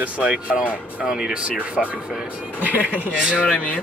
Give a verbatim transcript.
It's like, I don't, I don't need to see your fucking face. Yeah, you know what I mean?